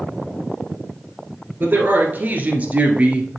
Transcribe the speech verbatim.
But there are occasions, dear B,